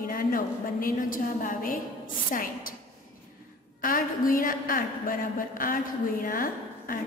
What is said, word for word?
गुण્યા नौ બંનેનો જવાબ આવે साठ। आठ गुण્યા आठ बराबर आठ गुण્યા